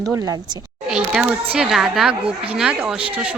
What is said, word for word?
সুন্দর লাগছে। এইটা হচ্ছে রাধা গোপীনাথ অষ্ট